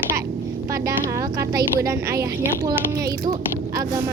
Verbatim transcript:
Padahal kata ibu dan ayahnya pulangnya itu agak